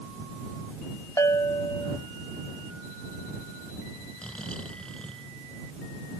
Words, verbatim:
(no speech)